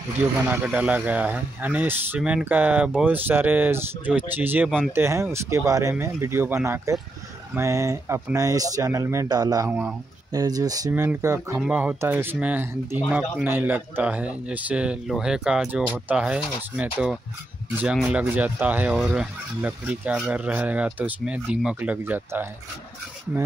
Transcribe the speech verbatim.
Video बनाकर डाला गया है। यानी सीमेंट का बहुत सारे जो चीज़ें बनते हैं उसके बारे में वीडियो बनाकर मैं अपना इस चैनल में डाला हुआ हूँ। ये जो सीमेंट का खंभा होता है उसमें दीमक नहीं लगता है, जैसे लोहे का जो होता है उसमें तो जंग लग जाता है और लकड़ी का अगर रहेगा तो उसमें दीमक लग जाता है। मैं